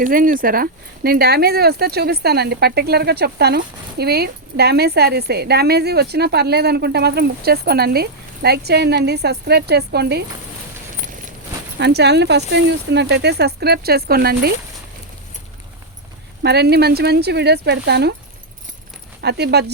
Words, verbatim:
Design చూసారా? నేను damage వస్తే చూపిస్తానండి, పర్టికులర్గా చెప్తాను. ఇవి డ్యామేజ్ శారీసే. డ్యామేజ్ వచ్చినా పర్లేదు అనుకుంటే మాత్రం బుక్ చేసుకోనండి. లైక్ చేయండి, సబ్స్క్రైబ్ చేసుకోండి. మన ఛానల్ని ఫస్ట్ టైం చూస్తున్నట్టయితే సబ్స్క్రైబ్ చేసుకోండి. మరిన్ని మంచి మంచి వీడియోస్ పెడతాను. అతి బడ్జెట్